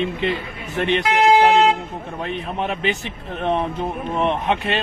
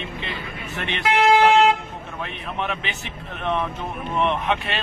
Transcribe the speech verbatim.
इनके जरिए से सारे लोगों को करवाई। हमारा बेसिक जो हक है